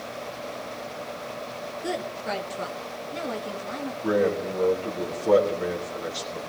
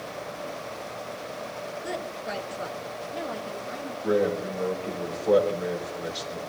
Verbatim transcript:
Good, cried Trot. Now I can climb up. Grab interrupted with a flat demand for an explanation.